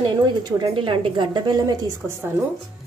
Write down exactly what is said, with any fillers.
నేను ఇది చూడండి ఇలాంటి గడ్డ బెల్లమే తీసుకొస్తాను.